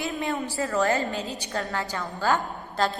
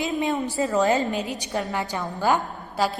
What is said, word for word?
फिर मैं उनसे रॉयल मैरिज करना चाहूँगा ताकि